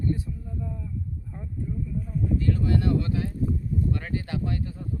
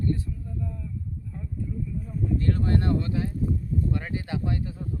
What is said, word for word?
समजा आता हा दीड महिना दीड महिना होत आहे. पराठे दाखवाय तसं